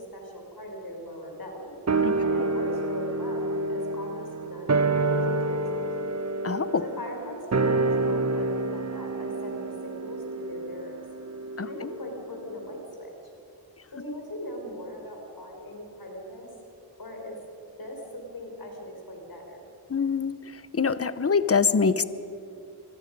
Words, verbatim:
special part of your lower belly. And it works really well because almost none of your teachers. Oh. The Firefly Spirit is really working on that by sending signals through your nerves. Okay. Kind of like flipping a light switch. Yeah. Would you like to know more about why any part of this? Or is this something I should explain better? Mm, you know, that really does make